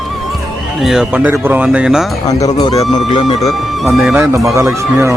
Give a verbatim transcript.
நீங்கள் பண்டரிபுரம் வந்தீங்கன்னா அங்கேருந்து ஒரு இரநூறு கிலோமீட்டர் வந்தீங்கன்னா இந்த மகாலட்சுமியும்